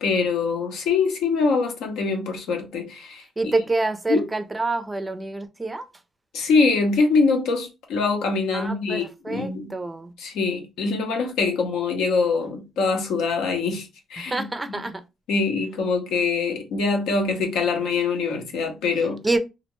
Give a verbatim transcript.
pero sí, sí me va bastante bien por suerte. ¿Y te Y queda cerca el trabajo de la universidad? sí, en diez minutos lo hago caminando Ah, y, y perfecto. sí, lo malo es que como llego toda sudada y, y, y como que ya tengo que así calarme ahí en la universidad, pero ¿Y,